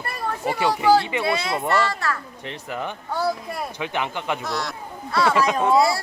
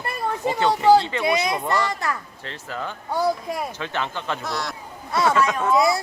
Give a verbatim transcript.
오케이 오케이 이백오십오 번 제일 싸. 오케이. 절대 안 깎아주고. 아, 아 맞아요.